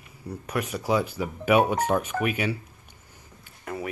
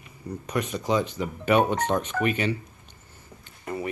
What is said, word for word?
and push the clutch, the belt would start squeaking. And we